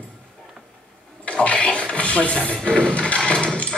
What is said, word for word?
Okay, let's have it.